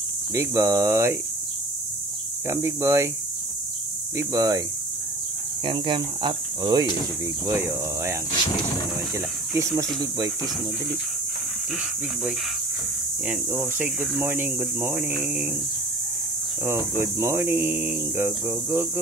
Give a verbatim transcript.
Biết bơi. Cam biết bơi. Biết bơi. Cam cam up. Oh, itu big boy. Oh, yang kiss naman sila. Kiss mo si big boy. Kiss mo dali. Kiss big boy. Yan. Oh, say good morning. Good morning. Oh, good morning. Go go go go.